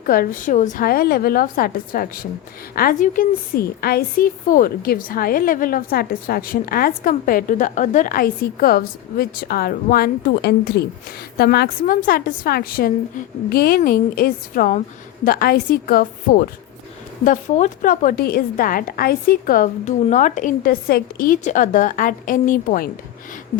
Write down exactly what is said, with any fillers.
curve shows higher level of satisfaction. As you can see, I C four gives higher level of satisfaction as compared to the other I C curves, which are one, two and three. The maximum satisfaction gaining is from the I C curve four. The fourth property is that I C curves do not intersect each other at any point.